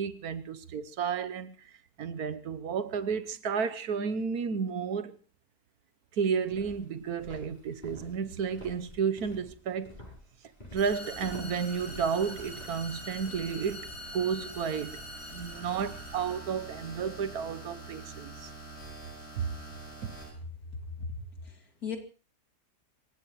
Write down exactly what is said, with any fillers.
when to stay silent, and when to walk away. It starts showing me more clearly in bigger life decisions. It's like institution respect, trust, and when you doubt it constantly, it goes quiet, not out of anger but out of patience. Yet